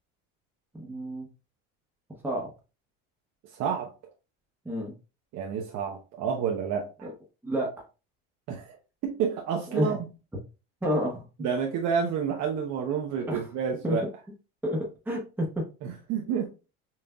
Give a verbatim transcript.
مم، صعب. صعب. مم. يعني ايه صعب، اه ولا لا؟ لا. اصلا. ده انا كده عارف ان محل المعروف في الاسباس بقى.